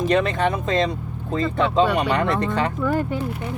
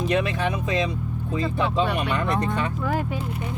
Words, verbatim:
เยอะไหมคะน้องเฟรมคุยกับกล้องหมาม้าหน่อยสิคะเฮ้ยเป็นเป็น